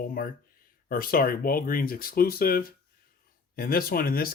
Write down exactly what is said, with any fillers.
Walmart, or sorry, Walgreens exclusive. And this one, in this